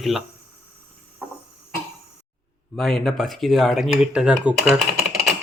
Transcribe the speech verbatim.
இல்லை. அம்மா என்ன பசிக்குது, அடங்கி விட்டதா குக்கர்?